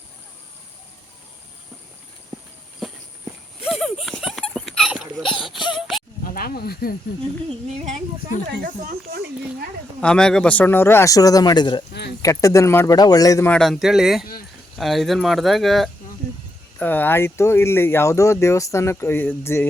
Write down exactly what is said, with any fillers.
ಆಮ್ಯಾಗ ಬಸವಣ್ಣವರು ಆಶೀರ್ವಾದ ಮಾಡಿದ್ರು, ಕೆಟ್ಟದ್ದನ್ನು ಮಾಡಬೇಡ ಒಳ್ಳೇದು ಮಾಡ ಅಂತೇಳಿ ಇದನ್ನು ಮಾಡಿದಾಗ ಆಯಿತು. ಇಲ್ಲಿ ಯಾವುದೋ ದೇವಸ್ಥಾನಕ್ಕೆ